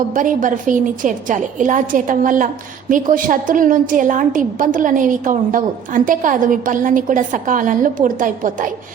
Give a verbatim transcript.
కొబ్బరి బర్ఫీని చేర్చాలి. ఇలా చేయటం వల్ల మీకు శత్రువుల నుంచి ఎలాంటి ఇబ్బందులు అనేవి ఇక ఉండవు. అంతేకాదు మీ పనులన్నీ కూడా సకాలంలో పూర్తయిపోతాయి.